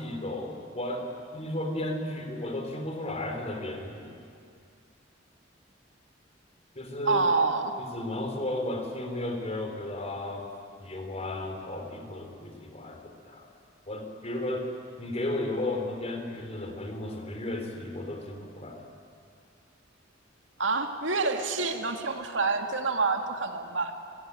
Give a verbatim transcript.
记都，我一说编剧，我都听不出来他的编剧，就是你只能说我听这个歌，我觉得啊喜欢、好听或者不喜欢怎么样。我比如说你给我以后，你编剧是什么，用的什么乐器，我都听不出来。啊，乐器你都听不出来，真的吗？不可能吧？